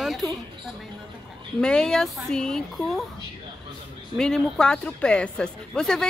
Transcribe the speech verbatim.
sessenta e cinco, mínimo quatro peças. Você vem